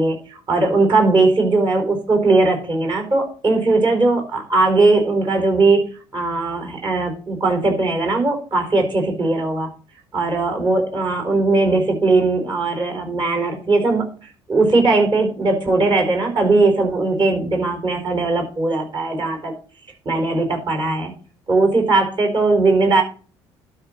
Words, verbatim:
और उनका बेसिक जो है उसको क्लियर रखेंगे ना, तो इन फ्यूचर जो आगे उनका जो भी कॉन्सेप्ट रहेगा ना वो काफ़ी अच्छे से क्लियर होगा। और वो आ, उनमें डिसिप्लिन और मैनर्स ये सब उसी टाइम पे जब छोटे रहते हैं ना तभी ये सब उनके दिमाग में ऐसा डेवलप हो जाता है, जहाँ तक मैंने अभी तक पढ़ा है। तो उस हिसाब से तो जिम्मेदारी